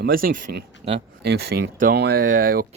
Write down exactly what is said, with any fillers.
Mas enfim, né? Enfim, então é... Eu